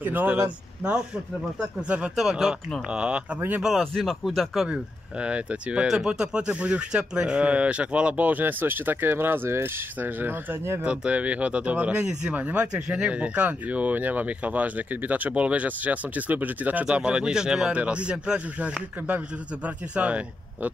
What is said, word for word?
No, teraz... na okno treba tako zavrtovať ah, okno, aha. aby nebola zima chudákovi. Hej, to ti verím. Potom potom bude už teplejšie. Ej, však chvála Bohu, že nie sú ešte také mrazy, vieš, takže no, to neviem. Toto je výhoda dobrá. To vám není zima, nemáte ešte nech bokanč? Ju, nemám, Michal, vážne, keď by dačo bol, vieš, ja, ja som ti slúbil, že ti dačo dám, ale nič nemám teraz. Idem preč už, až vyknem baviť toto v Bratislavu.